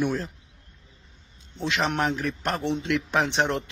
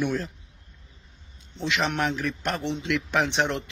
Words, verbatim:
Mucha mangrippa contro il panzerotto.